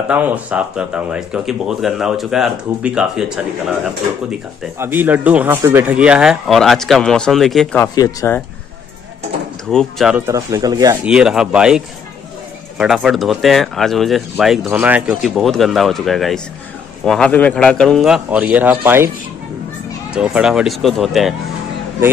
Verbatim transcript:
और साफ करता हूँ गाइस, क्योंकि बहुत गंदा हो चुका है और धूप भी काफी अच्छा निकला है। आप लोग को दिखाते हैं। अभी लड्डू वहाँ पे बैठ गया है और आज का मौसम देखिए काफी अच्छा है, धूप चारों तरफ निकल गया। ये रहा बाइक, फटाफट धोते हैं। आज मुझे बाइक धोना है क्योंकि बहुत गंदा हो चुका है गाइस। वहाँ पे मैं खड़ा करूँगा और ये रहा पाइप, तो फटाफट इसको धोते हैं।